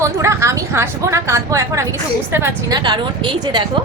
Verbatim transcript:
বন্ধুরা আমি হাসবো না কাঁদবো এখন আমি কিছু বুঝতে পারছি না, কারণ এই যে দেখো